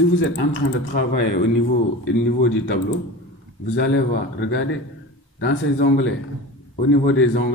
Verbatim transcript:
Si vous êtes en train de travailler au niveau, au niveau du tableau, vous allez voir, regardez, dans ces onglets, au niveau des onglets,